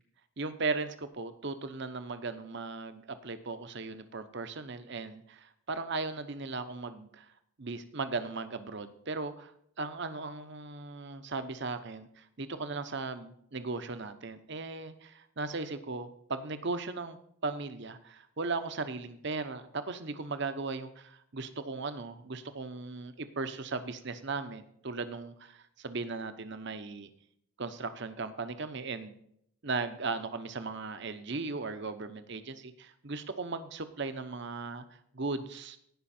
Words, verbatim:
Yung parents ko po tutol na na mag-ano, mag-apply po ako sa uniform personnel and parang ayaw na din nila akong mag-bis mag-ano, mag-abroad. Pero ang ano, ang sabi sa'kin, "Dito ka na lang sa negosyo natin." Eh, nasa isip ko 'pag negosyo ng pamilya, wala akong sariling pera tapos hindi ko magagawa yung gusto kong ano, gusto kong i-pursue sa business namin. Tulad nung sabihin na natin na may construction company kami and nag-aano kami sa mga L G U or government agency, gusto kong mag-supply ng mga goods.